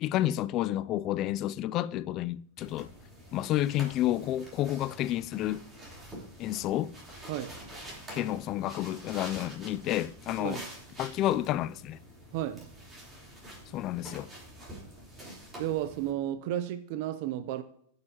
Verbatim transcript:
いかにその当時の方法で演奏するかっていうことにちょっと、まあ、そういう研究をこう考古学的にする演奏系のその学部にいて、あの、はい、楽器は歌なんですね。はい。そうなんですよ。要はそのクラシックなそのバロ